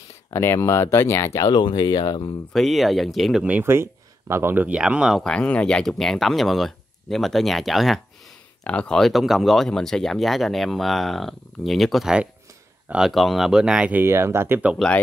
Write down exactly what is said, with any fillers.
anh em tới nhà chở luôn thì phí vận chuyển được miễn phí, mà còn được giảm khoảng vài chục ngàn tấm nha mọi người, nếu mà tới nhà chở ha. À, khỏi tốn công gói thì mình sẽ giảm giá cho anh em nhiều nhất có thể. À, còn bữa nay thì chúng ta tiếp tục lại